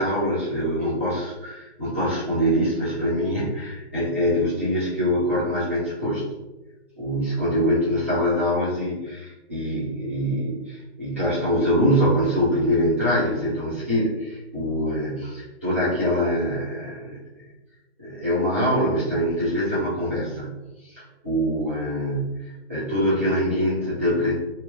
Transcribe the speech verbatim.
Aulas, eu não posso, não posso responder isso, mas para mim é, é dos dias que eu acordo mais bem disposto. Ou isso quando eu entro na sala de aulas e, e, e, e que lá estão os alunos, ou quando sou o primeiro a entrar e eles entram a seguir. O, eh, toda aquela. eh, É uma aula, mas também muitas vezes é uma conversa. O, eh, eh, todo aquele ambiente de aprendizagem